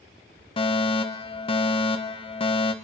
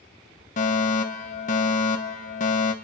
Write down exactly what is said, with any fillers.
(no speech)